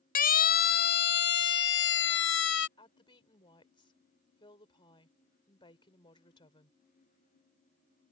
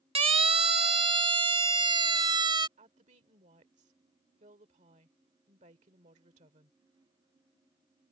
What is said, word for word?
Add the beaten whites, fill the pie, and bake in a moderate oven.